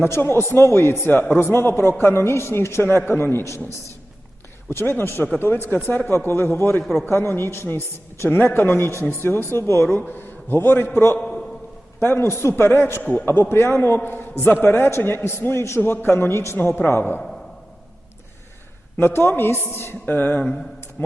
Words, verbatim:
На чому основується розмова про канонічність чи неканонічність? Очевидно, що католицька церква, коли говорить про канонічність чи неканонічність цього собору, говорить про певну суперечку або прямо заперечення існуючого канонічного права. Натомість